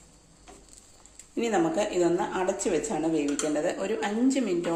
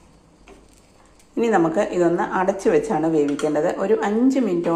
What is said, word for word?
ഇനി നമുക്ക് ഇതൊന്ന് അടച്ചു വെച്ചാണ് വേവിക്കേണ്ടത്. ഒരു അഞ്ച് മിനിറ്റ്